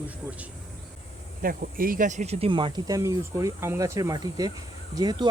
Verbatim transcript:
Use করছি। দেখো এই গাছের যদি মাটিতে আমি ইউজ করি, আম গাছের মাটিতে যেহেতু